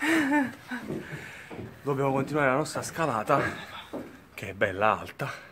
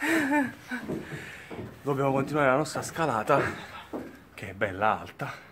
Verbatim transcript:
Dobbiamo continuare la nostra scalata, che è bella alta.